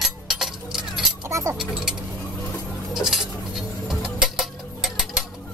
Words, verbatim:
Masuk.